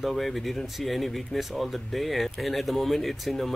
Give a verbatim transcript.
the way we didn't see any weakness all the day, and, and at the moment it's in a